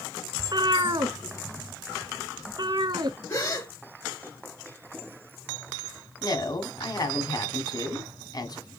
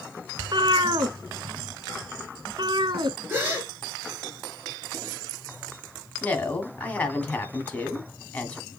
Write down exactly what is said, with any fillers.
No, I haven't happened to. Answer.